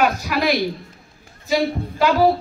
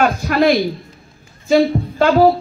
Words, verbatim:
सानै जों दाबो